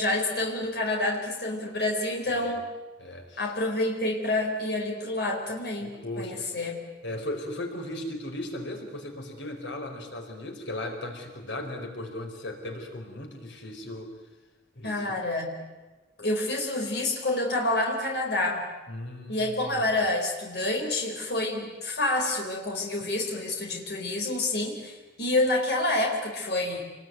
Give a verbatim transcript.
Já estando no Canadá do que estando no Brasil, então é. aproveitei para ir ali pro lado também, Puxa. conhecer. É, foi, foi, foi com visto de turista mesmo que você conseguiu entrar lá nos Estados Unidos? Porque lá está em dificuldade, né? Depois do onze de setembro ficou muito difícil. Cara, eu fiz o visto quando eu estava lá no Canadá. Hum. E aí, como eu era estudante, foi fácil. Eu consegui o visto, o visto de turismo, sim. E naquela época, que foi